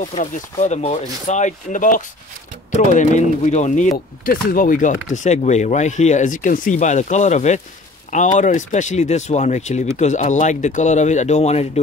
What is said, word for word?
Open up this furthermore inside in the box, throw them in. We don't need it. This is what we got, the Segway right here. As you can see by the color of it, I ordered especially this one actually because I like the color of it. I don't want it to do